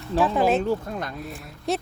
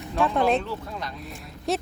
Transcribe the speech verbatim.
น้องลองรูปข้างหลังดูไหมพี่